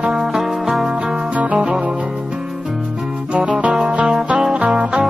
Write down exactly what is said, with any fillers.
(no speech)